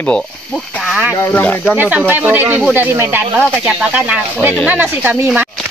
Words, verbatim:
Bu? Bukan. Ya, orang Medan ya sampai mau dari ibu dari Medan loh ke Capakan. Nah, oh, dari iya. Mana sih kami mah?